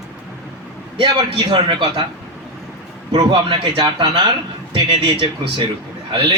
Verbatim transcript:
এ আবার কি ধরনের কথা? প্রভু আপনাকে যা টানার টেনে দিয়েছে ক্রুশের উপরে। হালেলুয়া।